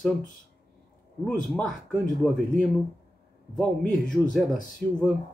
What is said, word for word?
Santos, Luzmar Cândido Avelino, Valmir José da Silva,